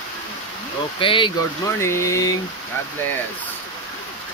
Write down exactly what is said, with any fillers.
Okay, good morning. God bless.